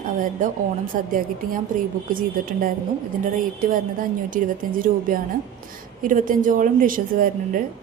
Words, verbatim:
അവരുടെ ഓണം സദ്യ കിറ്റ് ഞാൻ pre book ചെയ്തിട്ടുണ്ടായിരുന്നു. ഇതിൻ്റെ റേറ്റ് വരുന്നത് അഞ്ഞൂറ്റി ഇരുപത്തഞ്ച് രൂപയാണ്. ഇരുപത്തഞ്ചോളം ഡിഷസ് വരുന്നുണ്ട്.